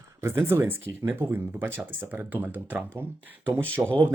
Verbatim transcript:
Президент Зеленський не повинен вибачатися перед Дональдом Трампом, тому що головне